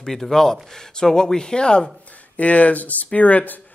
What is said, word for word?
be developed. So what we have is spirit